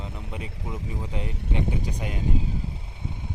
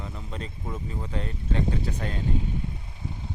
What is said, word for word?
Number एक कुळपणी होत आहे ट्रॅक्टरच्या साहाय्याने.